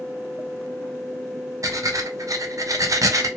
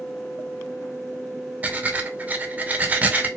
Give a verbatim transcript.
(no speech)